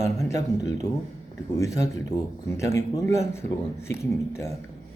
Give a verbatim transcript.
환자분들도 그리고 의사들도 굉장히 혼란스러운 시기입니다.